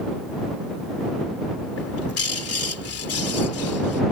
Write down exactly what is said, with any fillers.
(no speech)